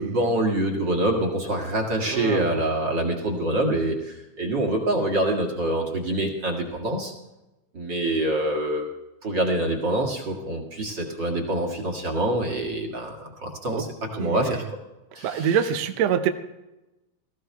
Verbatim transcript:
banlieue de Grenoble, donc on soit rattaché à Ah! la à la métro de Grenoble et et nous, on veut pas, on veut garder notre, entre guillemets, «indépendance», mais heu, pour garder l'indépendance, il faut qu'on puisse être indépendant financièrement et ben, pour l'instant, on sait pas comment on va OK. faire, quoi. Bah, déjà, c'est super inté